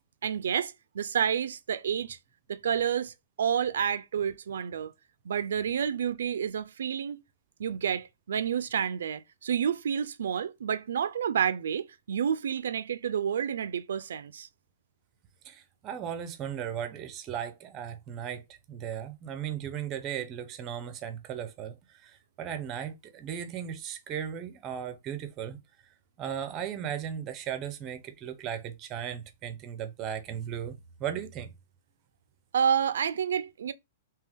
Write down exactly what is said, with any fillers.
And yes, the size, the age, the colors all add to its wonder. But the real beauty is a feeling you get when you stand there. So you feel small, but not in a bad way. You feel connected to the world in a deeper sense. I've always wondered what it's like at night there. I mean, during the day it looks enormous and colorful, but at night, do you think it's scary or beautiful? Uh, I imagine the shadows make it look like a giant painting the black and blue. What do you think? Uh, I think it.